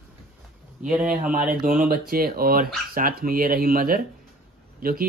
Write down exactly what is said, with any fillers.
ये रहे हमारे दोनों बच्चे और साथ में ये रही मदर, जो कि